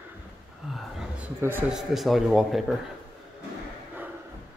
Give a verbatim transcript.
So this is this is all your wallpaper.